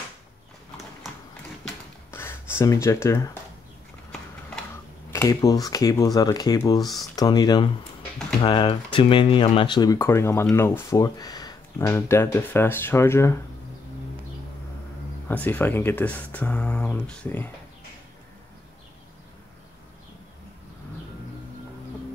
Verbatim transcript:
SIM ejector. Cables, cables out of cables. Don't need them. I have too many. I'm actually recording on my Note four. An adaptive fast charger. Let's see if I can get this down. Let's see.